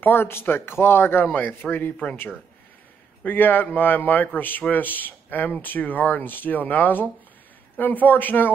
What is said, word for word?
Parts that clog on my three D printer. We got my Micro Swiss M two hardened steel nozzle. Unfortunately,